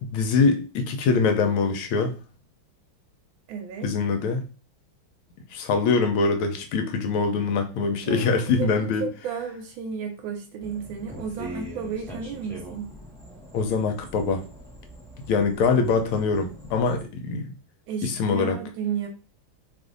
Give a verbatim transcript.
Dizi iki kelimeden mi oluşuyor? Evet. Dizinin adı. Sallıyorum bu arada, hiçbir ipucum olduğundan aklıma bir şey Tamam. geldiğinden Çok değil. çok daha bir şeyi yaklaştırayım seni. Ozan Diziyi Akbaba'yı yöneten tanıyor Şevket musun? Ozan Akbaba. Yani galiba tanıyorum ama isim Eşkıya olarak Dünya.